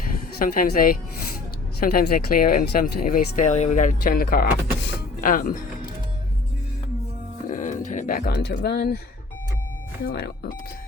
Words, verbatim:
Sometimes they, sometimes they clear, and sometimes they failure. We got to turn the car off. Um, and turn it back on to run. No, I don't. Oops.